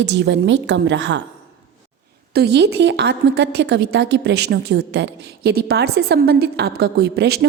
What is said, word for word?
जीवन में कम रहा। तो ये थे आत्मकथ्य कविता के प्रश्नों के उत्तर। यदि पाठ से संबंधित आपका कोई प्रश्न